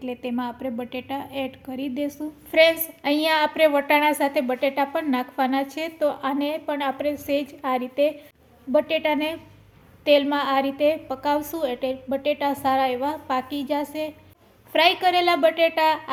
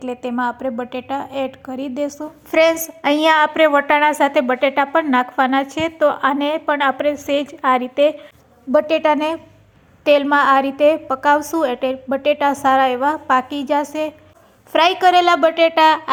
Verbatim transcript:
એટલે તેમાં આપણે બટેટા એડ કરી દેશું। ફ્રેન્ડ્સ, અહીંયા આપણે વટાણા સાથે બટેટા પણ નાખવાના છે, તો આને પણ આપણે સેજ આ રીતે બટેટાને તેલમાં આ રીતે પકાવશું એટલે બટેટા સારા એવા પાકી જશે। ફ્રાય કરેલા બટેટા